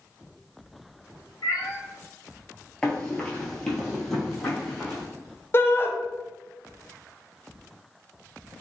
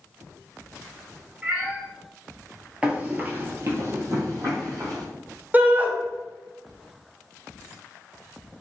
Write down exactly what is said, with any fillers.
(no speech)